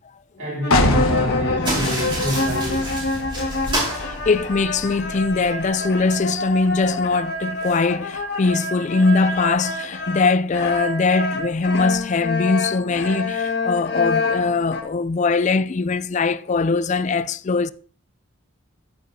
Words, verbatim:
It makes me think that the solar system is just not quite peaceful in the past. That uh, that must have been so many uh, of, uh, violent events like collision, explosions,